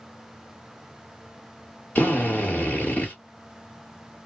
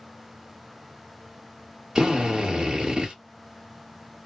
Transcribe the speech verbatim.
(no speech)